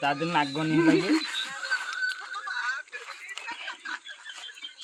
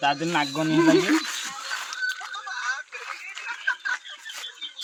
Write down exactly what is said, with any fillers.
ତା ଦିନ ନାଗ ନିହାତି